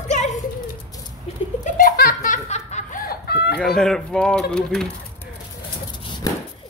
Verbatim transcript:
You gotta let it fall, Goofy.